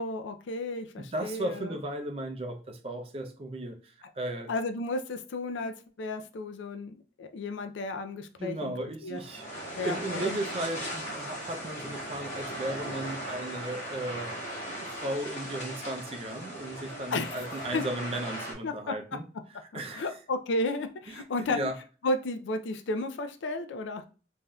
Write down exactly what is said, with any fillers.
Oh, okay, ich Das war für 'ne verstehe. Weile mein Job, das war auch sehr skurril. Äh Also, du musstest tun, als wärst du so 'n äh, jemand, der am Gespräch Genau, ich interessiert ich im wäre. im Regelfall ha hat man so getan, als wäre man eine, äh, Frau in ihren Zwanzigern, um sich dann mit alten, einsamen Männern zu unterhalten. Okay. Und dann Ja. wurde die wurde die Stimme verstellt, oder?